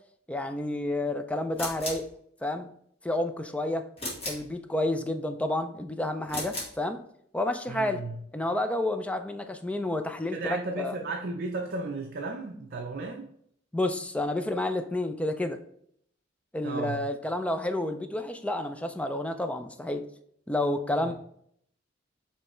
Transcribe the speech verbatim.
يعني الكلام بتاعها رايق فاهم، في عمق شويه، البيت كويس جدا طبعا، البيت اهم حاجه فاهم، وامشي حالي. انما بقى جو مش عارف مين نكش مين وتحليل كده انت تراك. بيفرق معاك البيت اكتر من الكلام بتاع الاغنيه؟ بص انا بيفرق معايا الاثنين كده كده. ال- اه. الكلام لو حلو والبيت وحش لا انا مش هسمع الاغنيه طبعا، مستحيل. لو الكلام